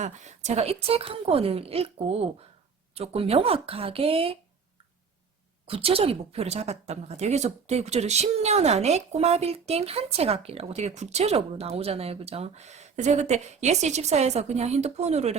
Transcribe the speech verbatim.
제가 이 책 한 권을 읽고 조금 명확하게 구체적인 목표를 잡았던 것 같아요. 여기서 되게 구체적으로 십 년 안에 꼬마 빌딩 한 채 갖기라고 되게 구체적으로 나오잖아요. 그죠? 제가 그때 예스 이십사에서 그냥 핸드폰으로